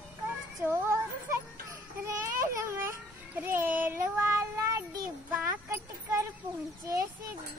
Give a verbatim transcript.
चोर से रेल में रेल वाला डिब्बा कट कर पहुँचे सिद्धू।